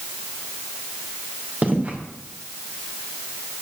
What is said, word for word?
(no speech)